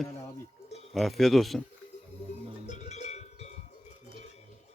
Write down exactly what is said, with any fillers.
Abi. Afiyet olsun.